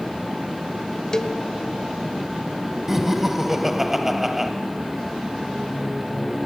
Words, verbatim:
(no speech)